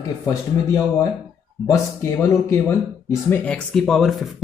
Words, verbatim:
के फर्स्ट में दिया हुआ है, बस केवल और केवल इसमें x की पावर फिफ्टी